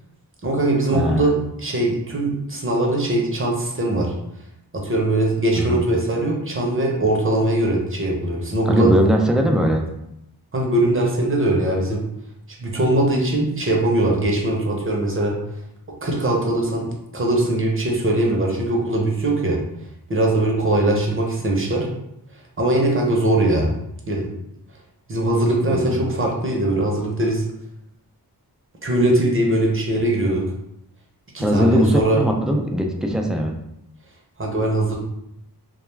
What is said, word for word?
Ama kanka bizim okulda Ha. şey tüm sınavlarda şey çan sistemi var. Atıyorum böyle geçme notu vesaire yok. Çan ve ortalamaya göre şey yapılıyor. Sizin Kanka okulda bölüm derslerinde de mi öyle? hangi bölüm derslerinde de öyle ya bizim. Şimdi büt olmadığı için şey yapamıyorlar. Geçme notu atıyorum mesela kırk altı alırsan kalırsın gibi bir şey söyleyemiyorlar. Çünkü okulda büt yok ya. Biraz da böyle kolaylaştırmak istemişler. Ama yine kanka zor ya. Ya bizim hazırlıkta mesela çok farklıydı. Böyle hazırlıkta biz kümülatif diye böyle bir şeylere giriyorduk. İki Sen hazırlığı tane bu sene mi sonra atladın? Geç, geçen sene mi? kanka ben hazır